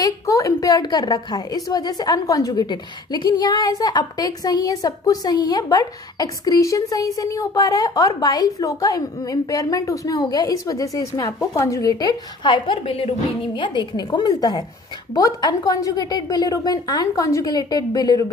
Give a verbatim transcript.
Uptake को impaired कर रखा है, इस वजह से अनकॉन्जुगेटेड। लेकिन यहाँ ऐसा अपटेक सही है, सब कुछ सही है, बट एक्सक्रीशन सही से नहीं हो पा रहा है और बाइल फ्लो का इम्पेयरमेंट उसमें हो गया, इस वजह से इसमें आपको कॉन्जुगेटेड हाइपरबिलिरुबिनेमिया देखने को मिलता है। Both unconjugated bilirubin and conjugated bilirubin